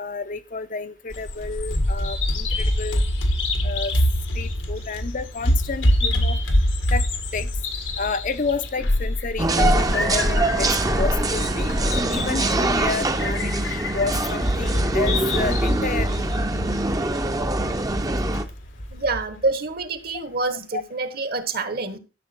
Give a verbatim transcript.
uh, recall the incredible, uh, incredible uh, street food and the constant humor tactics. Uh, it was like sensory overload in best possible way. Even career planning was something else uh, entirely. Yeah, the humidity was definitely a challenge.